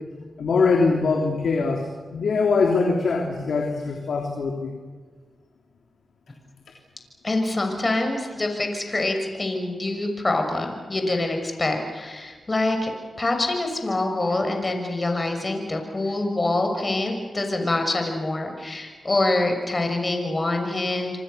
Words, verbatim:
I'm already involved in chaos. D I Y is like a trap disguised as responsibility. And sometimes the fix creates a new problem you didn't expect, like patching a small hole and then realizing the whole wall paint doesn't match anymore, or tightening one hinge